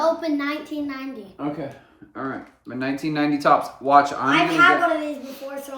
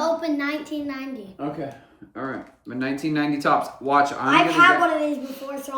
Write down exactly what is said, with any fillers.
Open nineteen ninety. Okay. All right. My nineteen ninety Topps watch. I'm I've had get... one of these before, so